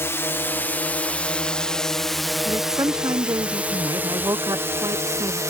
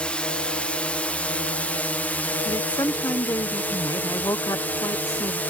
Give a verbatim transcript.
But sometime during that night I woke up quite suddenly.